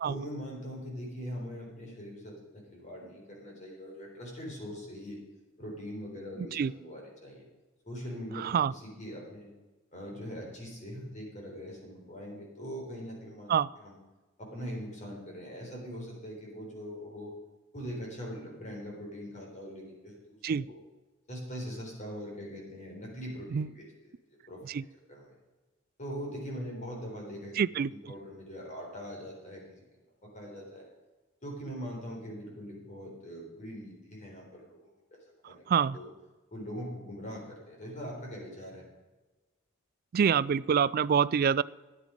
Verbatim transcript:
हाँ, मैं मानता हूँ कि देखिए हमें अपने शरीर के साथ इतना खिलवाड़ नहीं करना चाहिए और जो है ट्रस्टेड सोर्स से ही प्रोटीन वगैरह वाली चीज़ें जी, मंगवानी चाहिए। सोशल मीडिया पे हाँ, किसी के अपने अ, जो है अच्छी सेहत देखकर अगर ऐसे मंगवाएँगे तो कहीं न कहीं मैं मानता हाँ, हूँ कि हम अपना ही नुकसान कर रहे हैं। ऐसा भी हो सकता है कि वो जो हो खुद एक अच्छा ब्ल ब्रांड का प्रोटीन खाता हो लेकिन जो है दूसरों जी, को सस्ता से सस्ता और क्या कहते हैं नकली हुँ, प्रोटीन बेच देते हैं प्रॉफ़िट के जी, चक्कर में। तो देखिए मैंने बहुत दफ़ा देखा है कि जी, प्रोटीन बिल्कुल। पाउडर में जो है आटा आ जाता है, किसी में नमक आ जाता है, जो कि मैं मानता हूँ कि बिल्कुल एक बहुत अ, बुरी नीति है यहाँ पर लोगों के पैसा कमाने की हाँ, जो वो लोगों को गुमराह करते हैं। तो इस पर आपका क्या विचार है? जी हाँ, बिल्कुल, आपने बहुत ही ज़्यादा